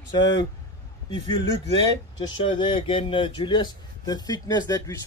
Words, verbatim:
So if you look there, just show there again, uh, Julius, the thickness that we're